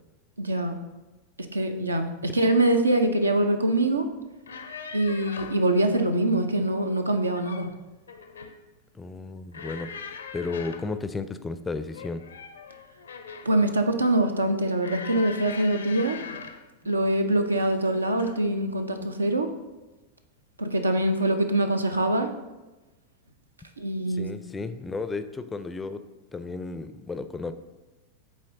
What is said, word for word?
Ya, es que ya, es que él me decía que quería volver conmigo y, y volví a hacer lo mismo, es que no, no cambiaba nada. Oh, bueno, pero ¿cómo te sientes con esta decisión? Pues me está costando bastante, la verdad es que lo dejé hace dos días, lo he bloqueado de todos lados, ahora estoy en contacto cero, porque también fue lo que tú me aconsejabas y Sí, sí, no, de hecho cuando yo también, bueno, cuando